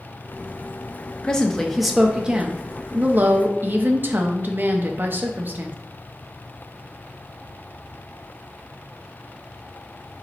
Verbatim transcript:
Presently he spoke again, in the low, even tone demanded by circumstance.